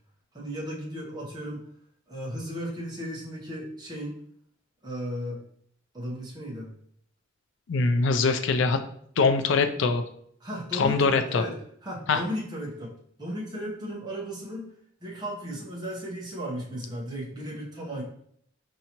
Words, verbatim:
Hadi ya da gidiyor atıyorum e, Hızlı ve Öfkeli serisindeki şeyin e, adamın ismi neydi? Hmm, Hızlı Öfkeli. Ha- Dom Toretto. Ha, Tom Dominic Toretto. Evet. Toretto. Ha, Ha. Dominic Toretto. Dominic Toretto'nun arabasının direkt Hot Wheels'ın özel serisi varmış mesela. Direkt birebir tam aynı.